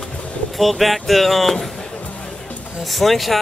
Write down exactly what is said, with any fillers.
pull back the um, slingshot.